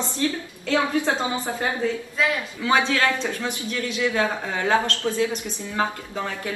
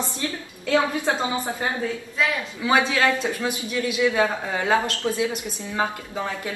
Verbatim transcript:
sensible et en plus tu as tendance à faire des allergies. Moi direct, je me suis dirigée vers euh, La Roche-Posay parce que c'est une marque dans laquelle